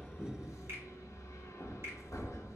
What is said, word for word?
(no speech)